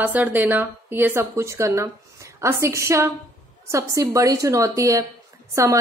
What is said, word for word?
असर देना, ये सब कुछ करना। अशिक्षा सबसे बड़ी चुनौती है समाज